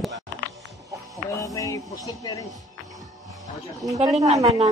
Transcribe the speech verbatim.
Uh, may perseverance. Ang galing naman na.